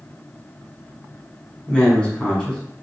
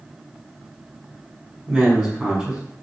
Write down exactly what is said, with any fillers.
The man was conscious.